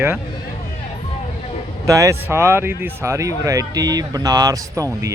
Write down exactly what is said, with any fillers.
ਤਾਂ ਇਹ ਸਾਰੀ ਦੀ ਸਾਰੀ ਵੈਰਾਈਟੀ ਬਨਾਰਸ ਤੋਂ ਆਉਂਦੀ